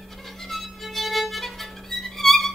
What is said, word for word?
(no speech)